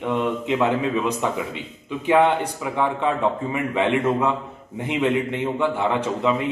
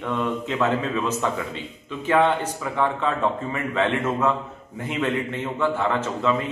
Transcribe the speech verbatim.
के बारे में व्यवस्था कर दी। तो क्या इस प्रकार का डॉक्यूमेंट वैलिड होगा? नहीं, वैलिड नहीं होगा। धारा चौदह में